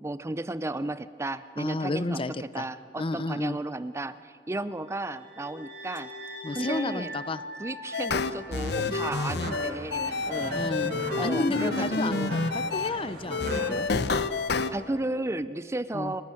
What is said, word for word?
뭐 경제 성장 얼마 됐다. 내년 아 왜 타깃은 그런지 알겠다. 어떻겠다. 어떤 방향으로 응응응. 간다. 이런 거가 나오니까 뭐 새어 근데 나갈까 봐. 브이피엔을 써도 다 아는데 음. 어. 아니 어 근데 그 발표 안 그래가지고 발표해야 알지 않아요? 발표를 음. 뉴스에서